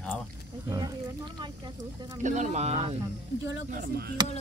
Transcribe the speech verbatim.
Ah. Es normal que asuste. Es normal. Yo lo que sentí